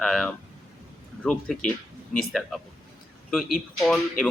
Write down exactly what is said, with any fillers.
রোগ থেকে নিস্তার পাবো। তো এই ফল এবং